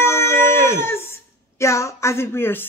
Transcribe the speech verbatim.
Yes! Y'all, I think we are